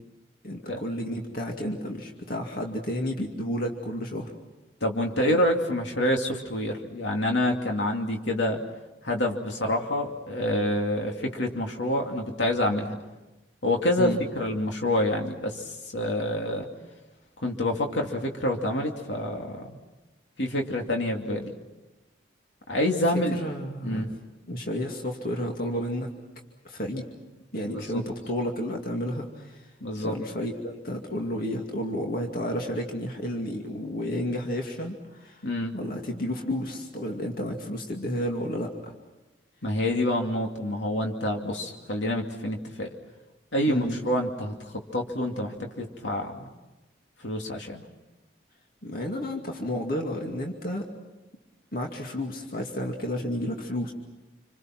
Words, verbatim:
انت كل جنيه بتاعك انت مش بتاع حد تاني بيديهولك كل شهر. طب وانت ايه رأيك في مشاريع السوفت وير؟ يعني انا كان عندي كده هدف بصراحة، آه، فكرة مشروع انا كنت عايز اعملها. هو كذا مم. فكرة للمشروع يعني، بس آه، كنت بفكر في فكرة واتعملت، ف في فكرة تانية في بالي عايز اعمل. الفكرة مم. مشاريع السوفت وير طالبة منك فريق، يعني مش انت بالظبط. بطولك اللي هتعملها. بالظبط. فالفريق ده انت هتقول له ايه؟ هتقول له والله تعالى شاركني حلمي وينجح يفشل، مم. ولا هتديله فلوس؟ طب انت معاك فلوس تديها له ولا لا؟ ما هي دي بقى النقطة. ما هو انت بص، خلينا متفقين اتفاق: اي مم. مشروع انت هتخطط له انت محتاج تدفع فلوس عشانه. مع ان بقى انت في معضلة ان انت معكش فلوس، فعايز تعمل كده عشان يجيلك فلوس.